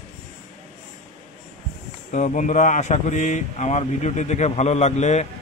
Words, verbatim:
তো বন্ধুরা, আশা করি আমার ভিডিওটি দেখে ভালো লাগলে